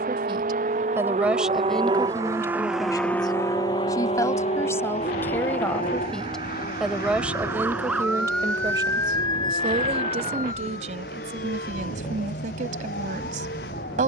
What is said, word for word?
her feet by the rush of incoherent impressions. She felt herself carried off her feet by the rush of incoherent impressions, slowly disengaging its significance from the thicket of words.